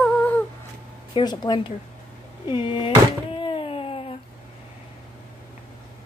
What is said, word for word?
Here's a blender. Yeah.